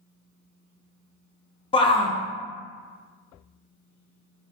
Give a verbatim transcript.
Wow!